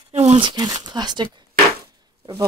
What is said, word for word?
And once again, plastic.